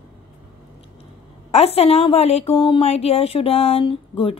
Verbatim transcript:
Assalamu alaikum my dear student. Good